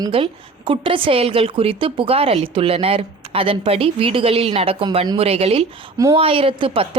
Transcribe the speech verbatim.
பெண்கள் குற்ற செயல்கள் குறித்து புகார் அளித்துள்ளனர். அதன்படி வீடுகளில் நடக்கும் வன்முறைகளில் மூவாயிரத்து பத்து